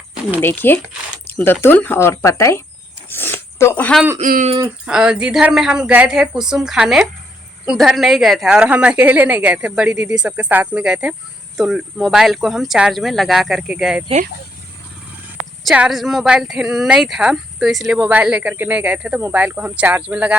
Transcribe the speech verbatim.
देखिए दतुन और पताई। तो हम जिधर में हम गए थे कुसुम खाने उधर नहीं गए थे, और हम अकेले नहीं गए थे, बड़ी दीदी सबके साथ में गए थे। तो मोबाइल को हम चार्ज में लगा करके गए थे, चार्ज मोबाइल थे नहीं था तो इसलिए मोबाइल लेकर के नहीं गए थे। तो मोबाइल को हम चार्ज में लगा